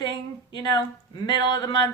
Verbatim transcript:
thing, you know, middle of the month.